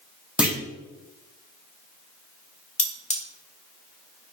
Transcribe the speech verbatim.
(no speech)